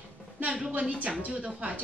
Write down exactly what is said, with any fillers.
那如果你讲究的话，就